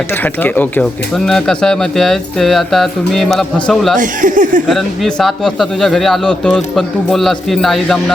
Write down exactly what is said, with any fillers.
हटके okay okay पण कसं आहे माहिती आहे ते आता तुम्ही मला फसवलात कारण मी सात वाजता तुझ्या घरी आलो होतो पण तू बोललास की नाही जमणार